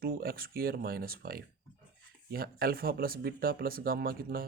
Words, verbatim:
To x square minus five. यहाँ alpha plus beta plus gamma कितना